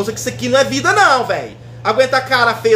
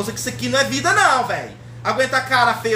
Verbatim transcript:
Que isso aqui não é vida não, velho. Aguentar cara feia